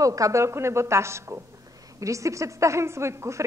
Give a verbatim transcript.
kabelku nebo tašku. Když si představím svůj kufr,